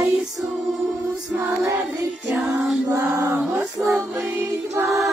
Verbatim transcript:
Ісус, мале дитя, благословить вас.